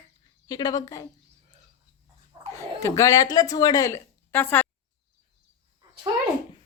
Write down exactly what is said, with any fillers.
इकडं बघ काय ते गळ्यातलंच वडल तसा छोड